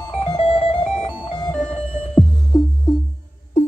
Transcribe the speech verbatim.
(no speech)